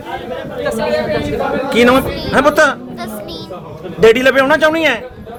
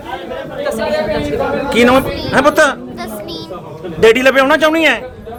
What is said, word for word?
ਤਸਲੀਮ। ਕੀ ਨਾਮ ਹੈ ਪੁੱਤ? ਤਸਲੀਮ। ਡੈਡੀ ਲਵੇ ਆਉਣਾ ਚਾਹੁੰਦੀ ਹੈ?